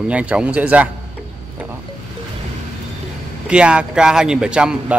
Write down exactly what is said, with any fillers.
nhanh chóng dễ dàng. Đó. Kia K hai nghìn bảy trăm